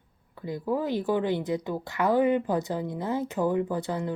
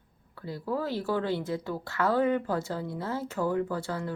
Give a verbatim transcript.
그리고 이거를 이제 또 가을 버전이나 겨울 버전으로